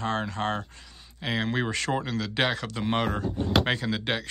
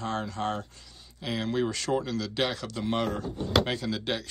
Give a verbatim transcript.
higher and higher. And we were shortening the deck of the motor, making the deck